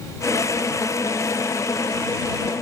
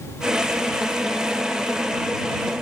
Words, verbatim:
(no speech)